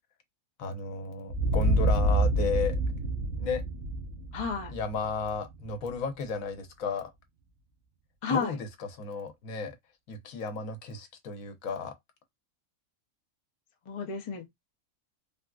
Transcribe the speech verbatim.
あの、ゴンドラで、ね、はい。山登るわけじゃないですか。どはい。うですか、そのね、雪山の景色というか。そうですね。